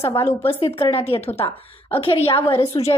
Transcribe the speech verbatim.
सवाल उपस्थित करण्यात येत होता। अखेर यावर सुजय